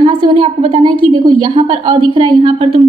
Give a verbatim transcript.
यहाँ से उन्हें आपको बताना है कि देखो यहाँ पर अ दिख रहा है, यहाँ पर तुम